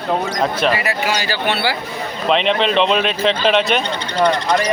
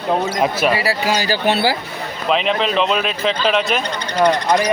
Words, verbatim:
আচ্ছা, এটা এটা কোন বার? পাইনাপেল ডবল রেড ফ্যাক্টর আছে। হ্যাঁ, আরে